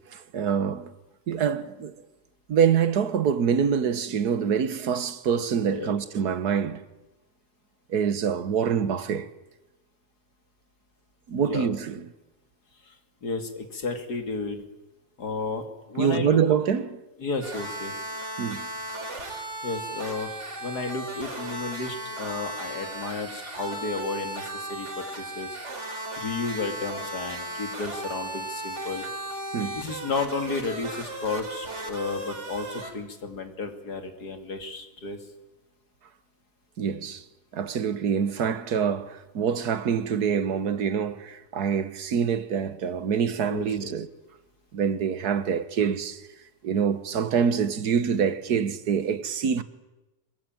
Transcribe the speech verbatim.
Uh, uh, when I talk about minimalist, you know, the very first person that comes to my mind is uh, Warren Buffett. What do you Yeah. feel? Yes, exactly, David. Uh, when You I heard look, about him? yes, yes, yes, yes. Uh, when I look at minimalists, uh, I admire how they avoid unnecessary purchases, reuse items, and keep their surroundings simple. This is not only reduces costs, uh, but also brings the mental clarity and less stress. Yes, absolutely. In fact, uh, what's happening today, Mohammed, you know, I've seen it that uh, many Yes, families, uh, yes, when they have their kids, you know, sometimes it's due to their kids, they exceed